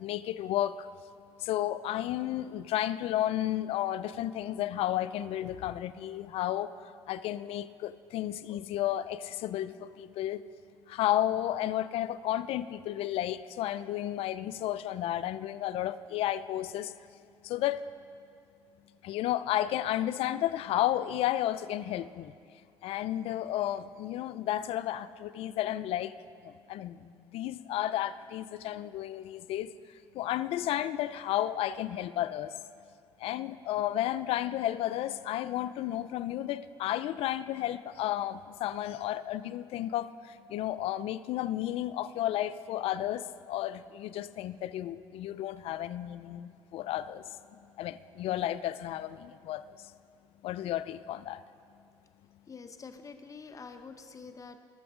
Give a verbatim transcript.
make it work. So I am trying to learn uh, different things, that how I can build the community, how I can make things easier accessible for people, how and what kind of a content people will like. So I'm doing my research on that. I'm doing a lot of AI courses, so that you know I can understand that how AI also can help me. And uh, uh, you know that sort of activities that I'm like, I mean, these are the activities which I'm doing these days, to understand that how I can help others. And uh, when I'm trying to help others, I want to know from you that are you trying to help uh, someone, or uh, do you think of you know uh, making a meaning of your life for others, or you just think that you you don't have any meaning for others? I mean, your life doesn't have a meaning for others. What is your take on that? Yes, definitely. I would say that